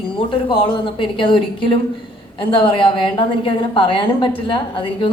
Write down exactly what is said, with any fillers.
ഇങ്ങോട്ടൊരു call വന്നപ്പോൾ എനിക്കത് ഒരിക്കലും എന്താ പറയുക വേണ്ടാന്ന് എനിക്കങ്ങനെ പറയാനും പറ്റില്ല. അതെനിക്ക്